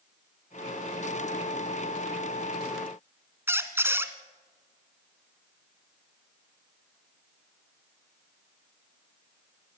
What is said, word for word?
(no speech)